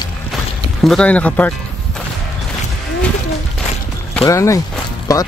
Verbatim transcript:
Saan ba tayo nakapark? Wala na eh. Bakit